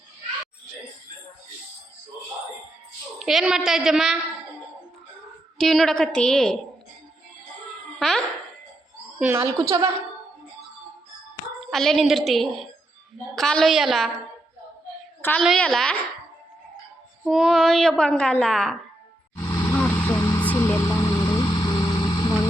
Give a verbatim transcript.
ಏನು ಮಾಡ್ತಾ ಇದ್ದಮ್ಮ? T V ನೋಡಕತ್ತಿ? ಹಾಂ, ಹ್ಞೂ ಅಲ್ಲಿ ಕೂಚೋ ಬಾ, ಅಲ್ಲೇ ನಿಂದಿರ್ತಿ. ಕಾಲು ಒಯ್ಯಲ್ಲ, ಕಾಲು ಒಯ್ಯಲ್ಲ. ಓಯ್ಯ ಬಂಗಾಲ. ಫ್ರೆಂಡ್ಸ್ ಇಲ್ಲೆಲ್ಲ ನೋಡಿ